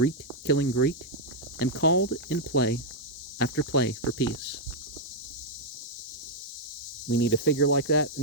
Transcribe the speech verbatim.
Greek killing Greek, and called in play after play for peace. We need a figure like that